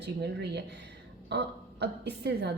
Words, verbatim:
मिल रही है। अब इससे ज़्यादा